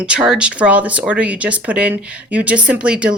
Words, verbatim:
charged for all this order you just put in. You just simply delete